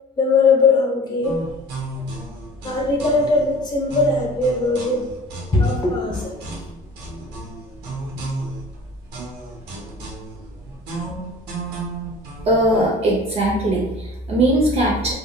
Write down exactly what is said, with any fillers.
memorable hockey are reconnected with simple happy version of ourselves. Uh, exactly. Memes capture